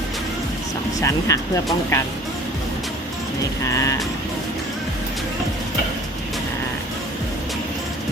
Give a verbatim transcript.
สองชั้นค่ะเพื่อป้องกันนี่ค่ะ